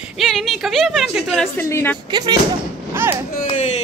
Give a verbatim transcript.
Vieni Nico, vieni a fare anche tu una stellina. Che freddo! Ah.